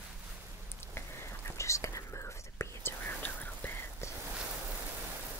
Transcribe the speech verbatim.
I'm just going to move the beads around a little bit.